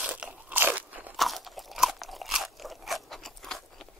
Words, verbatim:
(no speech)